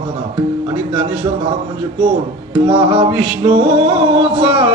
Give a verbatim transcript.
आणि ज्ञानेश्वर महाराज म्हणजे कोण? महाविष्णूचा